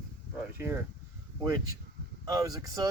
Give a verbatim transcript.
right here, which I was excited.